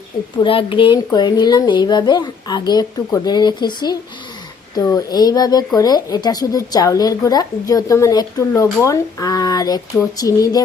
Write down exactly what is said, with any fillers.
পুরা গ্রাইন্ড করে নিলাম এইভাবে, আগে একটু করে রেখেছি। তো এইভাবে করে এটা শুধু চাউলের গুঁড়া, যত মানে একটু লবণ আর একটু চিনি দেব।